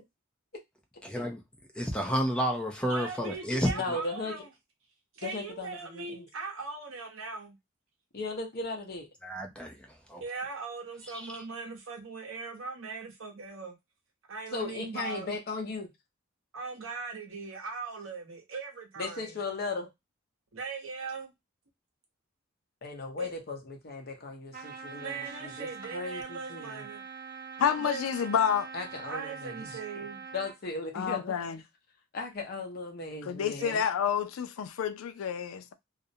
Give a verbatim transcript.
Can I? It's the hundred dollar referral for the estimate. No, the hundred. Can you pay me? I owe them now. Yeah, let's get out of there. God damn. Okay. Yeah, I owe them so much money fucking with Eric. I'm mad as fuck at her. I ain't so it came back on you. On God, it did. All of it. Everything. They sent you a letter. They, yeah. Ain't no way they supposed to be came back on you and sent you a letter. Man, that shit didn't have much money. How much is it, Bob? I can only say. Don't tell it. Oh, okay. I can owe a little man. Because they said I owe two from Frederica ass.